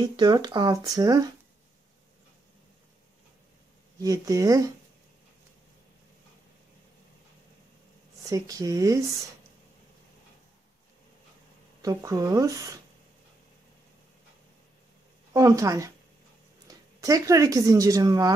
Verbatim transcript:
dört, altı, yedi, sekiz, dokuz, on tane. Tekrar iki zincirim var.